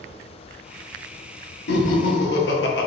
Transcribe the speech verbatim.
(no speech)